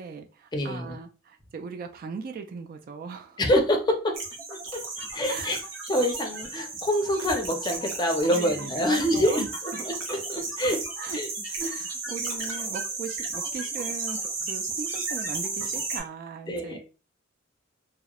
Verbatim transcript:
네. 네. 아 이제 우리가 반기를 든 거죠. "더 이상 콩송편을 먹지 않겠다." 뭐 이런 거였나요? 네. "우리는 먹고 싶 먹기 싫은 그 그 콩송편을 만들기 싫다." 네. 이제